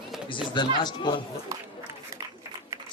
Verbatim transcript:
This is the last call.